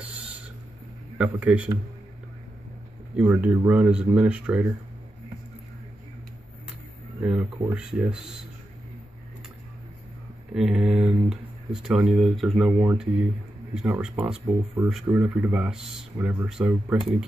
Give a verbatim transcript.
application. You want to do run as administrator. And of course, yes. And it's telling you that there's no warranty. He's not responsible for screwing up your device, whatever. So press any key.